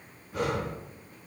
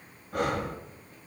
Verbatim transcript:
(no speech)